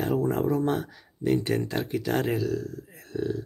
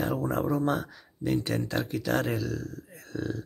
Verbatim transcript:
alguna broma de intentar quitar el, el,